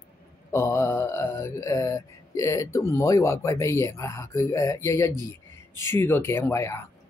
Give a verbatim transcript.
哦誒誒誒都唔可以話季尾贏啊嚇，佢誒一一二輸個頸位啊。